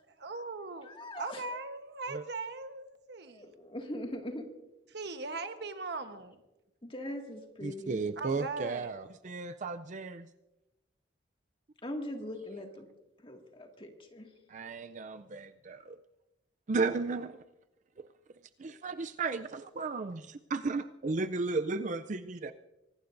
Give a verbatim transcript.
Oh, okay. Hey, Jazz. P, hey, B Mama. Jazz is pretty. You said fuck out. You still talk Jazz? I'm just looking at the profile picture. I ain't gonna back though. You fucking straight. Come on. Look at look, look on T V now.